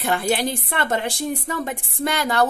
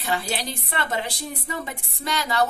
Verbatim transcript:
كره يعني صابر عشرين سنه ومن بعد سمانه